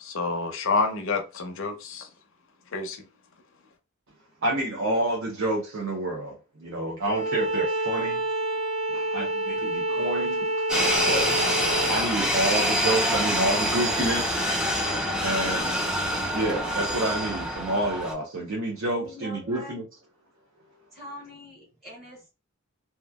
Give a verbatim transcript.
So, Sean, you got some jokes? Tracy? I need all the jokes in the world. You know, I don't care if they're funny. I, they could be corny. I need all the jokes. I need all the goofiness. And yeah, that's what I need from all of y'all. So give me jokes, give me goofiness. Tony Ennis